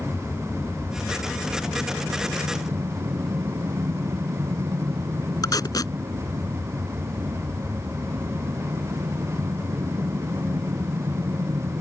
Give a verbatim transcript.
(no speech)